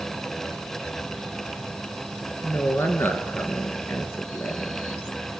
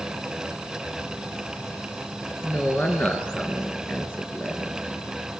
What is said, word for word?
No, I'm not coming, answered Leonard.